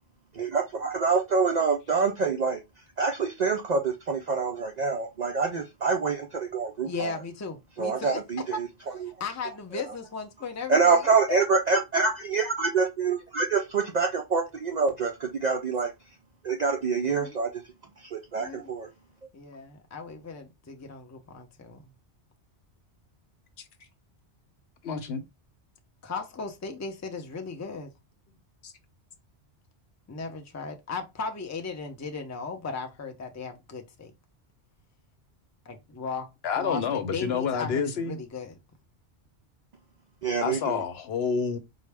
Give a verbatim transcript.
That's what I was telling um, Dante, like, actually, Sam's Club is twenty-five dollars right now. Like, I just, I wait until they go on Groupon. Yeah, me too. So me I too. got a B J's twenty. I had the business ones, Queen. And I'm telling every, every, every year, they just, they just switch back and forth the email address because you got to be like, it got to be a year, so I just switch back and forth. Yeah, I wait for it to get on Groupon too. Watching. Costco steak, they said, is really good. Never tried. I probably ate it and didn't know, but I've heard that they have good steak. Like raw. I don't know, but you know what I did see? Really good. Yeah, I saw a whole